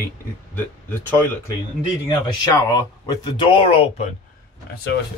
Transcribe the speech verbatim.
the, the toilet clean. Indeed, you can have a shower with the door open. And so if,